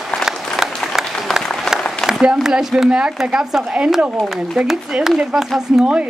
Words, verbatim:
Sie haben vielleicht bemerkt, da gab es auch Änderungen. Da gibt es irgendetwas, was neu